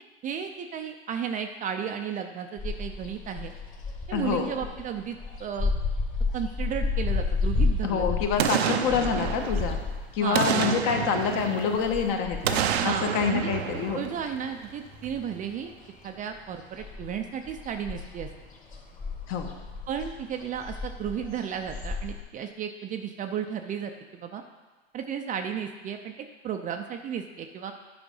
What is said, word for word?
हे जे काही आहे ना, एक साडी आणि लग्नाचं जे काही गणित आहे, ते हो. मुलींच्या बाबतीत अगदीच अ, कन्सिडर्ड केलं जातं, गृहीत धरलं हो जातं. किंवा साखरपुडा झाला का तुझा? किंवा हां. म्हणजे काय चाललं काय मुलं बघायला येणार आहेत का? हां, असं काही ना म्हणजे काहीतरी. हो. तो जो आहे ना, म्हणजे तिने भलेही एखाद्या कॉर्पोरेट इव्हेंटसाठीच साडी नेसली असेल. हो. पण तिथे तिला असं गृहीत धरलं जातं आणि ती अशी एक म्हणजे दिशाभूल ठरली जाते, की बाबा अरे, तिने साडी नेसली आहे, पण ते प्रोग्रामसाठी नेसली आहे किंवा